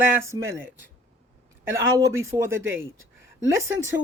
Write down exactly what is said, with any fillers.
last minute, an hour before the date. Listen to